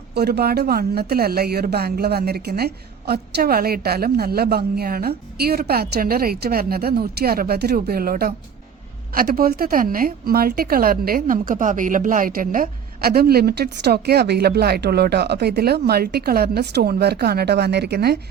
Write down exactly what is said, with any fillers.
ഒരുപാട് വണ്ണത്തിലല്ല ഈ ഒരു ബാംഗിൾ വന്നിരിക്കുന്നത്. ഒറ്റ വള ഇട്ടാലും നല്ല ഭംഗിയാണ്. ഈ ഒരു പാറ്റേണിന്റെ റേറ്റ് വരുന്നത് നൂറ്റി അറുപത് രൂപയുള്ളൂ കേട്ടോ. അതുപോലത്തെ തന്നെ മൾട്ടി കളറിന്റെ നമുക്കിപ്പോൾ അവൈലബിൾ ആയിട്ടുണ്ട്. അതും ലിമിറ്റഡ് സ്റ്റോക്കേ അവൈലബിൾ ആയിട്ടുള്ളൂ കേട്ടോ. അപ്പോൾ ഇതിൽ മൾട്ടി കളറിന്റെ സ്റ്റോൺ വർക്കാണ് കേട്ടോ വന്നിരിക്കുന്നത്.